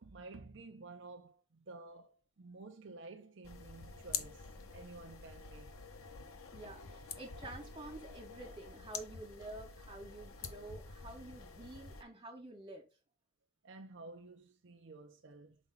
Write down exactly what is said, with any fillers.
might be one of the most life changing choice anyone can make. Yeah, it transforms everything: how you love, how you grow, how you heal, and how you live. And how you see yourself.